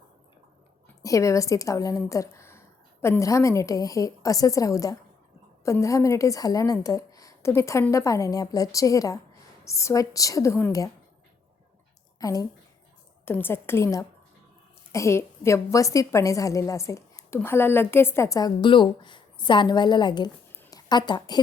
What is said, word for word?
हे व्यवस्थित लावल्यानंतर पंधरा मिनिटे हे असंच राहू द्या. पंधरा मिनिटे झाल्यानंतर तुम्ही थंड पाण्याने आपला चेहरा स्वच्छ धुवून घ्या आणि तुमचं क्लीनअप हे व्यवस्थितपणे झालेलं असेल. तुम्हाला लगेच त्याचा ग्लो जाणवायला लागेल. आता हे